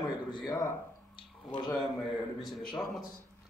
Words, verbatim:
Мои друзья, уважаемые любители шахмат,